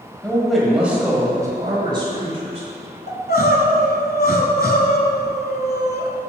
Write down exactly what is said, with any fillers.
Oh wait, we must go. It's barbarous creatures.